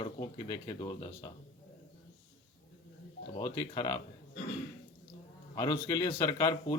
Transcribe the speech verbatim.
लड़कों की देखे दुर्दशा तो बहुत ही खराब है और उसके लिए सरकार पूरी